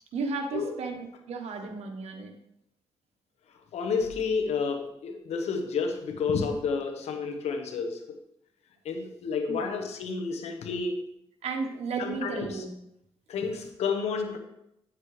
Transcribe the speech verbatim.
You have to spend your hard-earned money on it. Honestly, uh, this is just because of the some influencers. In like what I have Yeah. seen recently, And let me tell you, sometimes things come on